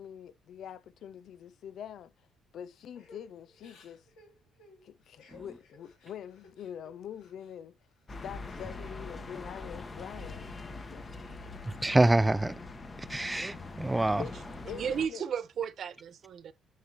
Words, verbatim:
me the opportunity to sit down, but she didn't. She just w- w- went, you know, moving, and Doctor doesn't even bring out his flying. Wow. It, it you need to report that, Miss Linda.